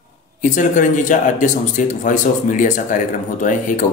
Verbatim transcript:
इचलकरंजीच्या आद्य संस्थेत voice of मीडियाचा कार्यक्रम होतो आहे. हे